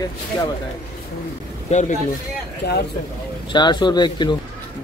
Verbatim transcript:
क्या बताएं? क्या रुपए किलो? चार सौ चार सौ रुपए एक किलो।